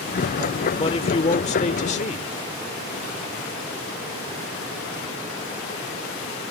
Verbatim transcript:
But if you won't stay to see?